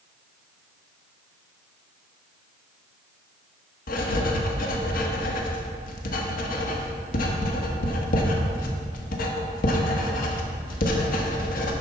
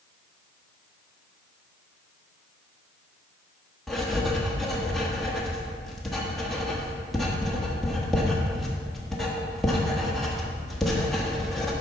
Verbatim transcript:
(no speech)